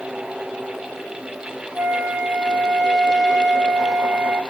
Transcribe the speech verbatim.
(no speech)